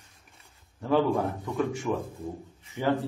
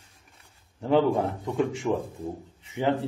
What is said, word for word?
Nima bo'lgan? To'kilib tushyapti u. Shu ham